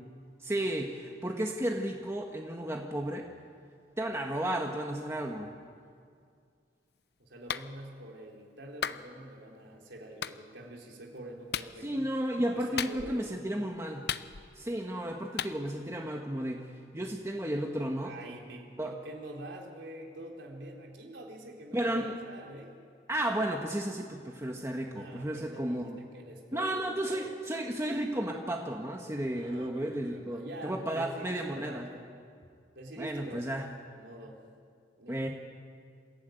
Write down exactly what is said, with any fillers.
Sí, porque es que rico en un lugar pobre te van a robar o te van a hacer algo. O sea, lo bueno es por el tarde o temprano me van a hacer algo. En cambio, si soy pobre, no puedo. Sí, no, y aparte yo creo que me sentiría muy mal. Sí, no, aparte te digo, me sentiría mal como de, yo sí tengo y el otro no. Ay, ¿por qué no das, güey? Tú también. Aquí no dice que... Pero... Ah, bueno, pues si es así, pues prefiero ser rico, prefiero ser como... No, no, tú soy, soy, soy rico MacPato, ¿no? Así de, lo ves, te voy a pagar media moneda. Bueno, pues ya. Güey.